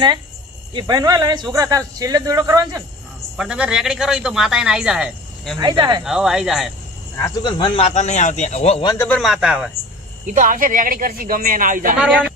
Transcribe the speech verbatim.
ને એ ભાઈ નો લે છોકરા તાર છેલ્લે દોડો કરવાનો છે ને પણ તમે રેકડી કરો ઈ તો માતા એને આવી જાય આવી જાય હો આવી જાય આ શું કે મન માતા નહીં આવતી વન જબર માતા આવે ઈ તો આવશે રેકડી કરશી ગમે એને આવી જાય